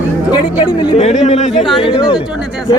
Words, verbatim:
ਕਿਹੜੀ ਕਿਹੜੀ ਮਿਲੀ ਕਿਹੜੀ ਮਿਲੀ ਝੋਨੇ ਤੇ